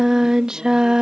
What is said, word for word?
sunshine.